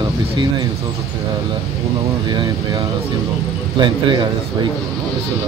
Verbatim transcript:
En la oficina y nosotros, uno a uno, irán entregando, haciendo la entrega de su vehículo, ¿no? Eso es la